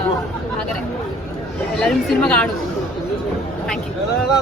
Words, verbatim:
അങ്ങനെ എല്ലാവരും സിനിമ കാണും. Thank you.